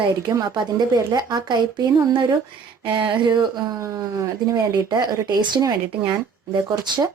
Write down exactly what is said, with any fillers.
ആയിരിക്കും. അപ്പോൾ അതിൻ്റെ പേരിൽ ആ കയ്പിൽ നിന്നൊരു ഒരു ഇതിന് വേണ്ടിയിട്ട് ഒരു ടേസ്റ്റിന് വേണ്ടിയിട്ട് ഞാൻ ഇത് കുറച്ച്